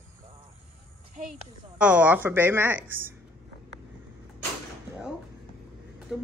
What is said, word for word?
Tape is on. Oh, off of Baymax? Nope.